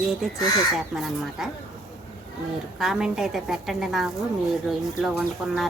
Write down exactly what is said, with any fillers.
అయితే చేసేసేస్తున్నాను అనమాట. మీరు కామెంట్ అయితే పెట్టండి, నాకు మీరు ఇంట్లో వండుకున్నారు